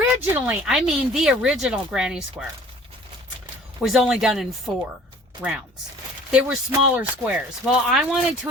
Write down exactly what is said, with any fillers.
originally, I mean the original Granny Square, was only done in four rounds. They were smaller squares. Well, I wanted to